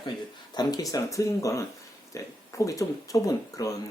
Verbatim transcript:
다른 케이스랑 틀린 거는 이제 폭이 좀 좁은 그런